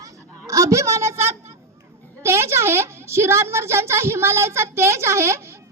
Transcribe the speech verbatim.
अभिमानाचा तेज आहे, शिरांवर ज्यांचा हिमालयाचा तेज आहे